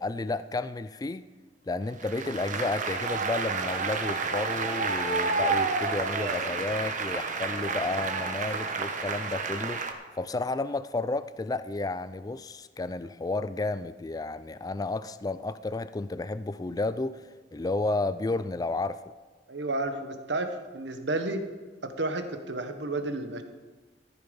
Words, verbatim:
قال لي لا كمل فيه، لان انت بقيت الاجزاء هتعجبك بقى لما اولاده يكبروا وبقوا يبتدوا يعملوا غزوات ويحتلوا بقى ممالك والكلام ده كله. فبصراحة لما اتفرجت لا يعني بص كان الحوار جامد يعني. انا اصلا اكتر واحد كنت بحبه في ولاده اللي هو بيورن لو عارفه. ايوه عارفه، بس تعرف بالنسبه لي اكتر واحد كنت بحبه الواد المشي.